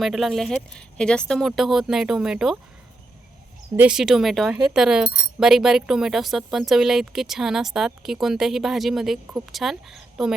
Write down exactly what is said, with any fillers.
Tomato लागले आहेत. हे जास्त मोठं होत नाही टोमॅटो, देशी टोमॅटो आहे. तर बारीक बारीक टोमॅटो असतात पण चवीला इतके छान असतात की कोणत्याही भाजीमध्ये खूप छान टोमॅटो